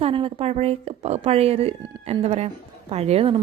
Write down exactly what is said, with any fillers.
സ്ഥാനങ്ങളൊക്കെ പഴയ പഴയൊരു എന്താ പറയുക പഴയ